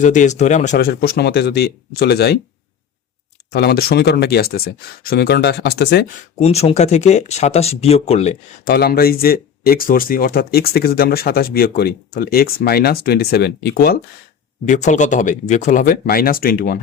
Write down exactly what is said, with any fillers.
যদি এক্স ধরে আমরা সরাসরি প্রশ্ন মতে যদি চলে যাই তাহলে আমাদের সমীকরণটা কি আসতেছে? সমীকরণটা আসতেছে কোন সংখ্যা থেকে সাতাশ বিয়োগ করলে, তাহলে আমরা এই যে এক্স ধরছি অর্থাৎ এক্স থেকে যদি আমরা সাতাশ বিয়োগ করি তাহলে x minus twenty seven equal বিয়োগফল কত হবে? বিয়োগফল হবে মাইনাস টোয়েন্টি ওয়ান।